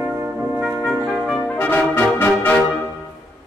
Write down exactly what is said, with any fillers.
(no speech)